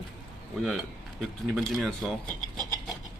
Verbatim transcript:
我也jak tu nie będzie mięso.